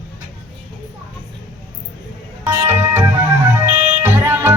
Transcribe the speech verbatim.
(no speech)